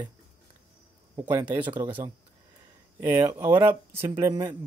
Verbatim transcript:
o cuarenta y ocho creo que son. Eh, ahora simplemente